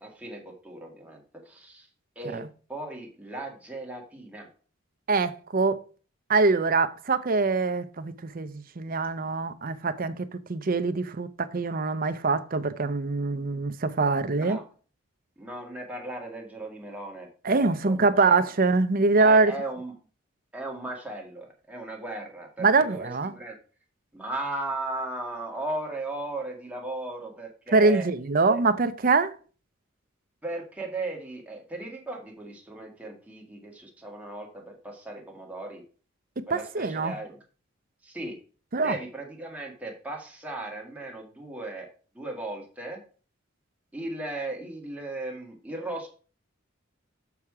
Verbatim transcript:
a fine cottura ovviamente. E Ok. poi la gelatina. Ecco, allora, so che poi tu sei siciliano, hai fate anche tutti i geli di frutta che io non ho mai fatto perché non, non so farli. No, non ne parlare del gelo di melone, E io non sono proprio capace, mi devi è, dare la è ricetta. un, è un macello, è una guerra, Ma perché dovresti davvero? prendere, ma ore e ore di lavoro, Per il perché, gelo? Ma eh, perché? perché devi, eh, te li ricordi quegli strumenti antichi che si usavano una volta per passare i pomodori? Il Quella passino? specie, sì, Però, devi praticamente passare almeno due, due volte il, il, il rosso